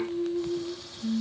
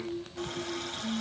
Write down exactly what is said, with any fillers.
(no speech)